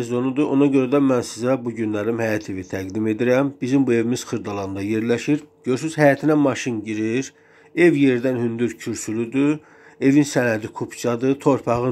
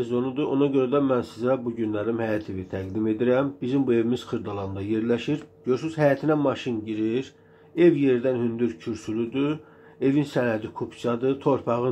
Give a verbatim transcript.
Sezonudur. Ona görə də mən sizə bu günlərim həyət evi təqdim edirəm. Bizim bu evimiz Xırdalanda yerləşir. Görürsünüz, həyətinə maşın girir. Ev yerdən hündür kürsülüdür. Evin sənədi kupçadır. Torpağın